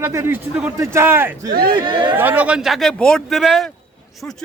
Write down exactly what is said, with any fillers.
নিশ্চিত করতে চায় জনগণ যাকে ভোট দেবে সুষ্ঠু